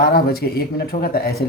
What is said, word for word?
बारह बज के एक मिनट होगा तो ऐसे